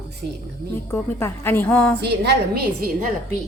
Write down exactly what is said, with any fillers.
สีนก็มีมีกบมีปลาอันนี้ห่อสีนถ้าละมีสีนถ้าละปี